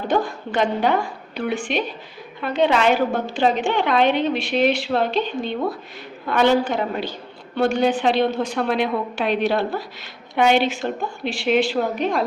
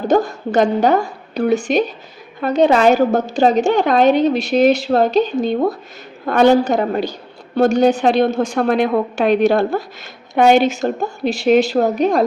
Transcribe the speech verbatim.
ಅದು ಗಂಧ, ತುಳಸಿ, ಹಾಗೆ ರಾಯರು ಭಕ್ತರಾಗಿದ್ದರೆ ರಾಯರಿಗೆ ವಿಶೇಷವಾಗಿ ನೀವು ಅಲಂಕಾರ ಮಾಡಿ. ಮೊದಲನೇ ಸಾರಿ ಒಂದು ಹೊಸ ಮನೆ ಹೋಗ್ತಾ ಇದ್ದೀರಾ ಅಲ್ವಾ, ರಾಯರಿಗೆ ಸ್ವಲ್ಪ ವಿಶೇಷವಾಗಿ